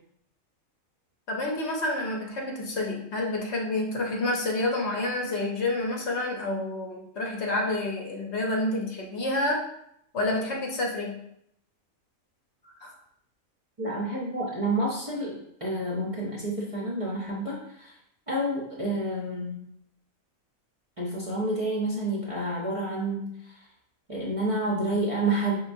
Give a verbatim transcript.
طب أنتِ مثلًا لمّا بتحبي تفصلي، هل بتحبي تروحي تمارسي رياضة معيّنة زي الgym مثلًا أو تروحي تلعبي الرياضة اللي أنتِ بتحبيها والّا بتحبي تسافري؟ لأ باحب لمّا أفصل آآ ممكن أسافر فعلًا لو أنا حابة، أو آمم الفصلان بتاعي مثلًا يبقى عبارة عن إن أنا أقعد رايقة ما حد